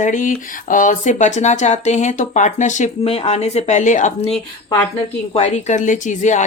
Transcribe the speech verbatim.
धोखाधड़ी से बचना चाहते हैं तो पार्टनरशिप में आने से पहले अपने पार्टनर की इंक्वायरी कर ले, चीज़ें